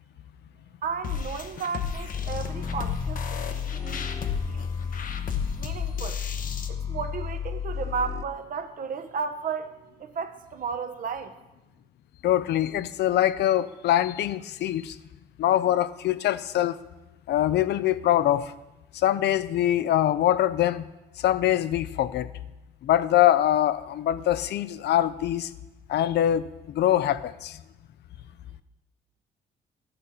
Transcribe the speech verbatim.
And knowing that makes every conscious decision meaningful. It's motivating to remember that today's effort affects tomorrow's life. Totally. It's uh, like uh, planting seeds now for a future self uh, we will be proud of. Some days we uh, water them, some days we forget. But the uh, but the seeds are these and uh, grow happens.